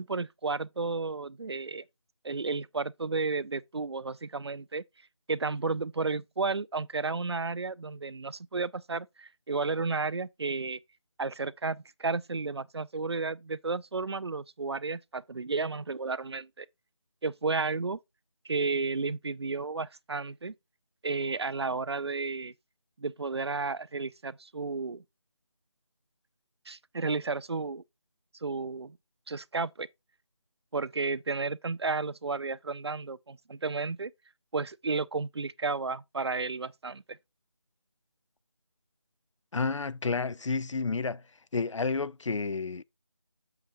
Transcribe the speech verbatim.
por el cuarto de el, el cuarto de, de tubos, básicamente, que tan por, por el cual, aunque era una área donde no se podía pasar, igual era una área que, al ser cárcel de máxima seguridad, de todas formas los guardias patrullaban regularmente, que fue algo que le impidió bastante eh, a la hora de, de poder a, realizar su realizar su, su, su escape, porque tener a los guardias rondando constantemente pues lo complicaba para él bastante. Ah, claro, sí, sí, mira, eh, algo que